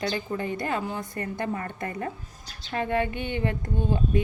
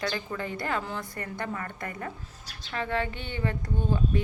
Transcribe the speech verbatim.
Birthday ಕೂಡ ಇದೆ, ಅಮಾವಾಸ್ಯೆ ಅಂತ ಮಾಡ್ತಾಯಿಲ್ಲ. ಹಾಗಾಗಿ ಇವತ್ತು